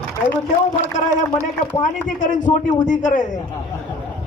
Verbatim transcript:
કેવું ફરક કરાય છે મને કે પાણીથી કરીને સોટી ઊંધી કરે છે.